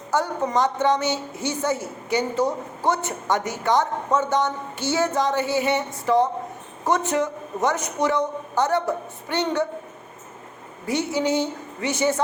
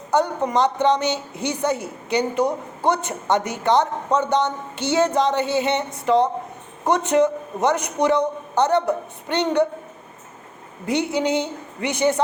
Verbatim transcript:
अल्प मात्रा में ही सही किंतु कुछ अधिकार प्रदान किए जा रहे हैं। स्टॉप। कुछ वर्ष पूर्व अरब स्प्रिंग भी इन्हीं विशेषता